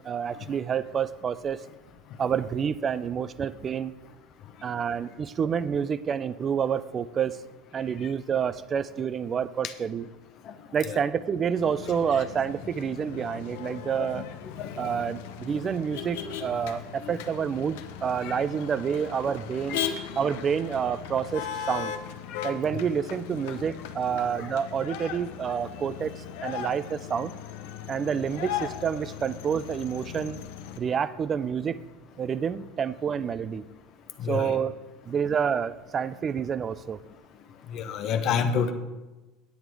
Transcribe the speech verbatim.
uh, actually help us process our grief and emotional pain. And instrument music can improve our focus and reduce the stress during work or study. Like scientific, there is also a scientific reason behind it. Like the uh, reason music uh, affects our mood uh, lies in the way our brain our brain uh, process sound. Like when we listen to music, uh, the auditory uh, cortex analyze the sound, and the limbic system, which controls the emotion, react to the music rhythm, tempo, and melody. Yeah, So there is a scientific reason also. yeah, yeah. Time to